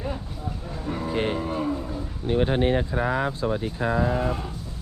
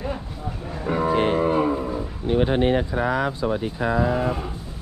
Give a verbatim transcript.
โอเคนี่วันเท่านี้นะครับสวัสดีครับ